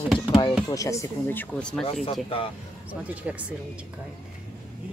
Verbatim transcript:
Вытекает. Вот сейчас, секундочку, вот смотрите. Красота. Смотрите, как сыр вытекает.